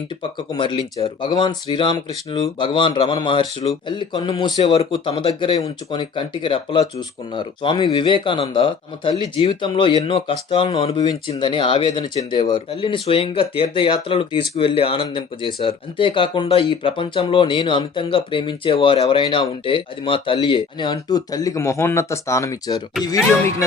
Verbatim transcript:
ఇంటి పక్కకు మరలించారు. భగవాన్ శ్రీరామకృష్ణులు, భగవాన్ రమణ మహర్షులు తల్లి కన్ను మూసే వరకు తమ దగ్గరే ఉంచుకొని కంటికి రెప్పలా చూసుకున్నారు. స్వామి వివేకానంద తమ తల్లి జీవితంలో ఎన్నో కష్టాలను అనుభవించిందని ఆవేదన చెందేవారు. తల్లిని స్వయంగా తీర్థయాత్రలకు తీసుకువెళ్లి ఆనందింపజేశారు. అంతేకాకుండా ఈ ప్రపంచంలో నేను అమితంగా ప్రేమించే వారు ఎవరైనా ఉంటే అది మా తల్లియే అని అంటూ తల్లికి మహోన్నత స్థానం ఇచ్చారు. ఈ వీడియో మీకు